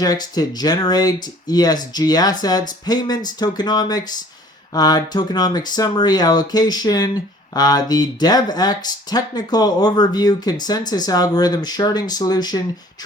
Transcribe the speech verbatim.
projects to generate E S G assets, payments, tokenomics, uh, tokenomics summary, allocation, uh, the DevX technical overview, consensus algorithm, sharding solution,